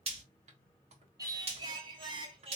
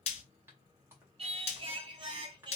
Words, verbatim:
(no speech)